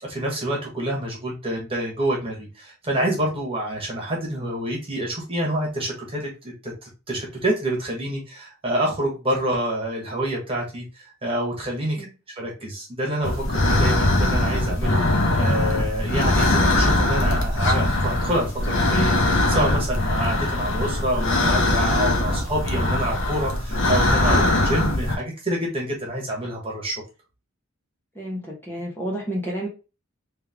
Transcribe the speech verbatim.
في نفس الوقت وكلّها مشغول ت ت جوّه دماغي، فأنا عايز برضه عشان أحدد هويتي أشوف إيه أنواع التشتتات الت الت الت التشتتات اللي بتخلّيني آآ أخرج برّه الهوية بتاعتي آآ وتخلّيني كده مش مركّز، ده اللي أنا بافكّر فيه دايمًا وده اللي أنا عايز أعمله آآ يعني في الأنشطة اللي أنا ه هادخلها الفترة اللي جاية، سواء مثلًا مع قعدتي مع الأسرة أو إن أنا أرجع أقعد مع أصحابي أو إن أنا ألعب كورة أو إن أنا أروح الgym حاجات كتيرة جدًا، جدًا عايز أعملها برّه الشغل. فهمتك، يعني ف واضح من كلامك